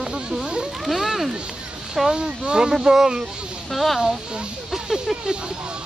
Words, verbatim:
음, 저도 좀. 저도 좀. 아, 알았어.